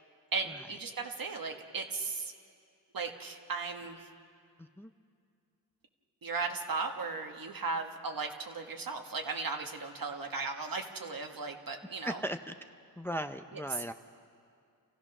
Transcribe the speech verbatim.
And you just gotta say, like, it's like, I'm Mhm. you're at a spot where you have a life to live yourself. Like, I mean, obviously, don't tell her, like, "I have a life to live," like, but, you know, Right, right. it's